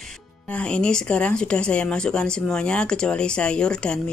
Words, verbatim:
Nah, ini sekarang sudah saya masukkan semuanya kecuali sayur dan mie.